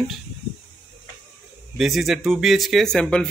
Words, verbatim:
This is a two B H K sample